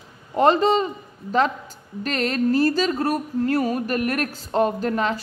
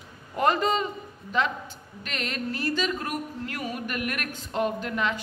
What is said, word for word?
Although that day neither group knew the lyrics of the national